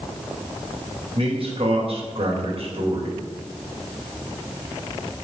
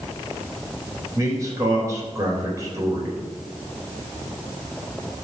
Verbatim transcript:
Meet Scott's graphic story.